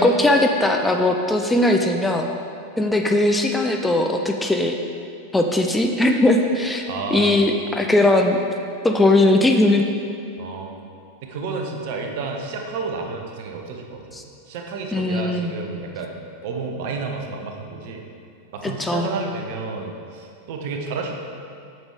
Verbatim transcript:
꼭 해야겠다라고 또 생각이 들면 근데 그 시간을 또 어떻게 버티지? 이 아, 그런 또 고민이 되는. 어. 근데 그거는 진짜 일단 시작하고 나면 제 생각에 없어질 것 같아. 시작하기 전이야 음, 지금 약간 너무 많이 남아서 막막한 거지. 막상 그쵸. 시작을 하게 되면 또 되게 잘하실 거야.